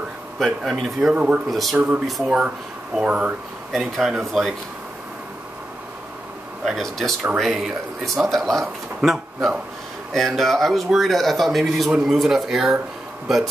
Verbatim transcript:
But I mean, if you ever worked with a server before, or any kind of like, I guess, disk array, it's not that loud. No. No. And uh, I was worried, I thought maybe these wouldn't move enough air, but